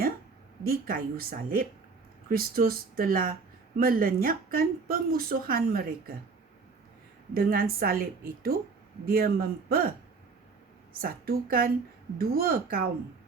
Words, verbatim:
di kayu salib. Kristus telah melenyapkan pemusuhan mereka. Dengan salib itu, dia mempersatukan dua kaum